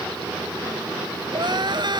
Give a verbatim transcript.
(no speech)